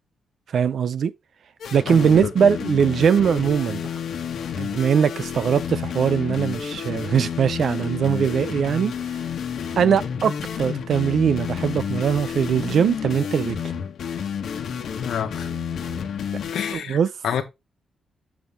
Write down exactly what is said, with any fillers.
فاهم قصدي؟ لكن بالنسبة للجيم عموما بقى، بما انك استغربت في حوار ان انا مش مش ماشي على نظام غذائي يعني، انا اكتر تمرينة بحب اتمرنها في الجيم تمرينة الرجل. آه. بص عملت